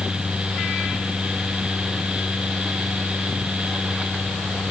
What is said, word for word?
(no speech)